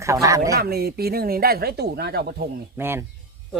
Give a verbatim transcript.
ข้าวน้ำน้ำนี่ปีนึงนี่ได้เท่าไรตู้นะเจ้าปะทงนี่แมน